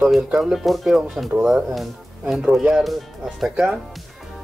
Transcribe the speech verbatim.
todavía el cable porque vamos a enrollar, a enrollar hasta acá.